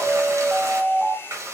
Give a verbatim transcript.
(no speech)